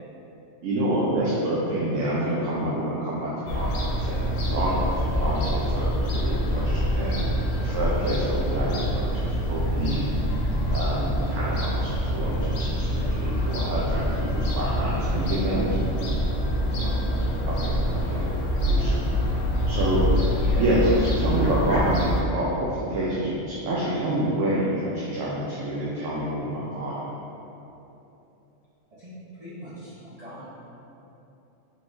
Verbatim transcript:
You know what? Let's put a pin there. I'm going to come back. We're going to come back to Arsenal in a second. So Arsenal, Arsenal for the third place of the last probably um, kind of comes as well. Just what I think was quite nice. So, yeah, so tell me about Arsenal, about qualifications. Actually, tell me where you've actually travelled to, and then tell me all about Ghana. I think pretty much just Ghana.